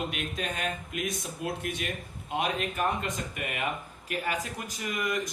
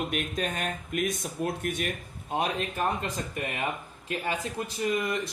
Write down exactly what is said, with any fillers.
तो देखते हैं, प्लीज़ सपोर्ट कीजिए। और एक काम कर सकते हैं आप कि ऐसे कुछ